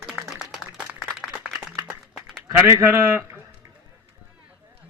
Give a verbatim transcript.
ખરેખર